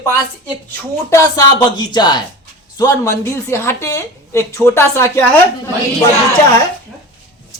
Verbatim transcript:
पास एक छोटा सा बगीचा है। स्वर्ण मंदिर से हटे एक छोटा सा क्या है बगीचा है।